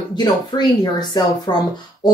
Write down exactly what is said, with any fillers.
you know, freeing yourself from